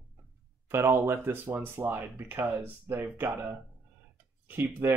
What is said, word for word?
but I'll let this one slide because they've got to keep their